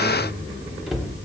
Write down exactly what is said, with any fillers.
(no speech)